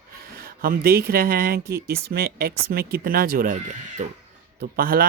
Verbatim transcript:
हम देख रहे हैं कि इसमें x में कितना जोड़ा गया। तो तो पहला